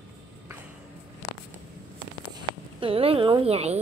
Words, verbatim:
Nó ngủ dậy.